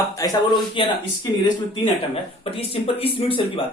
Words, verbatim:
आप ऐसा बोलोगे कि ना इसके नियरेस्ट में तीन एटम है, बट ये सिंपल इस यूनिट सेल की बात